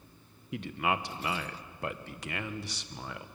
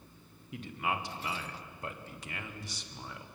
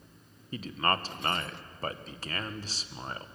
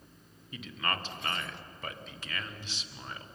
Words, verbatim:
He did not deny it, but began to smile.